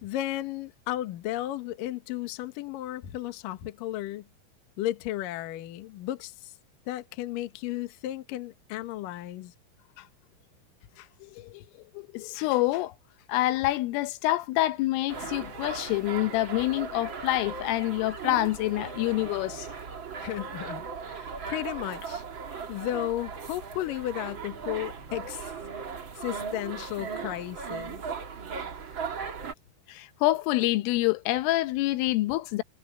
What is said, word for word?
Then I'll delve into something more philosophical or literary, books that can make you think and analyze. So, uh, like the stuff that makes you question the meaning of life and your plans in a universe. Pretty much. Though, hopefully, without the full existential crisis. Hopefully, do you ever reread books